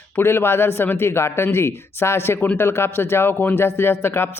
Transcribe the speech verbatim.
पुढील बाजार समिती घाटंजी सहाशे क्विंटल कापसाची आवक होऊन जास्तीत जास्त कापसा